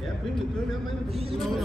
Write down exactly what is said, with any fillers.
Ja, bring, bring, bring, bring, bring, bring.